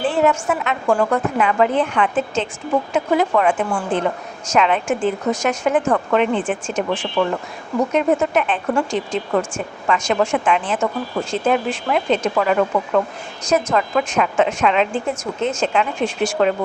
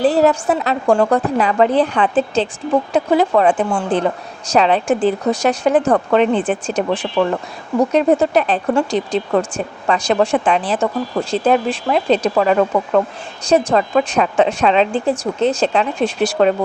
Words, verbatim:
রাফসান আর কোনো কথা না বাড়িয়ে হাতের টেক্সট বুকটা খুলে পড়াতে মন দিল। সারা একটা দীর্ঘশ্বাস ফেলে ধপ করে নিজের সিটে বসে পড়ল। বুকের ভেতরটা এখনও টিপ টিপ করছে। পাশে বসা তানিয়া তখন খুশিতে আর বিস্ময়ে ফেটে পড়ার উপক্রম। সে ঝটপট সারার দিকে ঝুঁকে সে কানে ফিসফিস করে